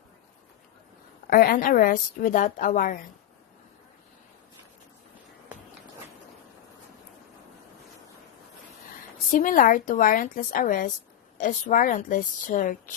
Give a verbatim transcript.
or an arrest without a warrant. Similar to warrantless arrest is warrantless search.